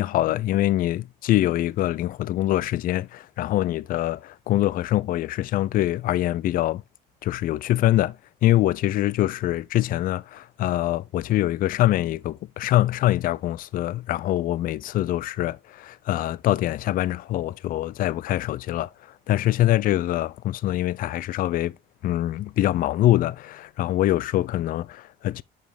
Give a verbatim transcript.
好了，因为你既有一个灵活的工作时间，然后你的工作和生活也是相对而言比较就是有区分的。因为我其实就是之前呢，呃，我其实有一个上面一个上上一家公司，然后我每次都是，呃，到点下班之后我就再也不看手机了。但是现在这个公司呢，因为它还是稍微嗯比较忙碌的，然后我有时候可能。